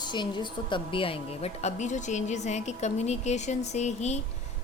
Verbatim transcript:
changes तो तब भी आएंगे, बट अभी जो चेंजेस हैं कि कम्युनिकेशन से ही